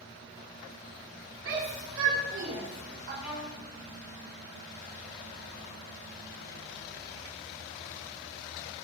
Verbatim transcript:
(no speech)